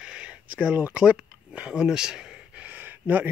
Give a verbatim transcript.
It's got a little clip on this nut here.